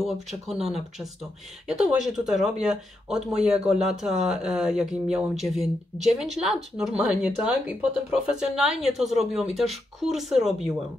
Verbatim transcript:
była przekonana przez to. Ja to właśnie tutaj robię od mojego lata, jak miałam dziewięć lat normalnie, tak? I potem profesjonalnie to zrobiłam i też kursy robiłam.